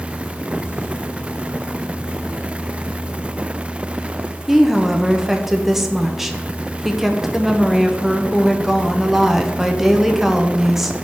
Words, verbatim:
He, however, effected this much. He kept the memory of her who had gone alive by daily calumnies,